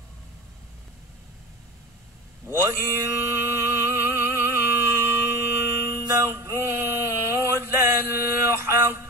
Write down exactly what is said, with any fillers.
وَإِنَّهُ لَلْحَقُّ